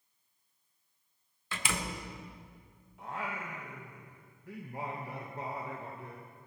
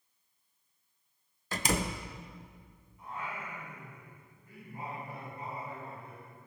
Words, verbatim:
Arr, ilma barbare